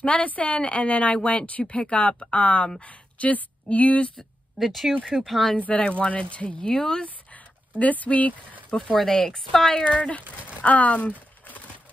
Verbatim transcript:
medicine, and then I went to pick up, um, just used the two coupons that I wanted to use this week before they expired. Um,